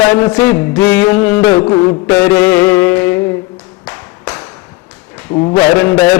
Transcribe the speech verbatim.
സിദ്ധിയുണ്ട് കൂട്ടരെ. വരണ്ട